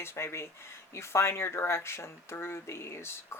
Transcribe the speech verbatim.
maybe you find your direction through these